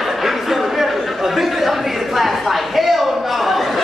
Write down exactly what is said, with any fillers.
He's gonna remember, eventually I'm gonna get a class like hell no.